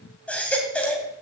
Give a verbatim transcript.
(no speech)